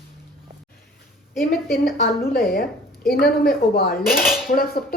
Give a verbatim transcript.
ਇਹ ਮੈਂ ਤਿੰਨ ਆਲੂ ਲਏ ਆ, ਇਹਨਾਂ ਨੂੰ ਮੈਂ ਉਬਾਲ ਲਿਆ। ਹੁਣ ਸਭ ਤੋਂ